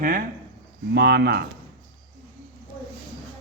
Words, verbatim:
हैं माना।